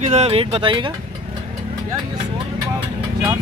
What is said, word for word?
Wait बताइएगा यार। ये सौ रुपये